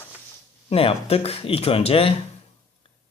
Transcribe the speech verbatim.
Ne yaptık? İlk önce